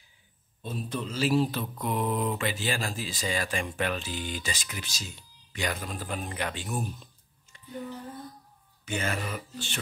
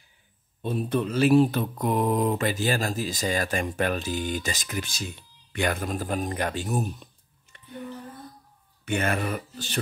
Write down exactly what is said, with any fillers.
Untuk link Tokopedia nanti saya tempel di deskripsi biar teman-teman nggak bingung, biar